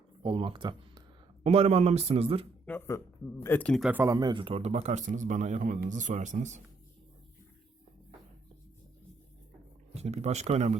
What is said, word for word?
olmakta. Umarım anlamışsınızdır. Etkinlikler falan mevcut orada. Bakarsınız, bana yapamadığınızı sorarsanız. Şimdi bir başka önemli